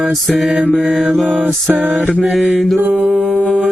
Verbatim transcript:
Всемилосердний Дух,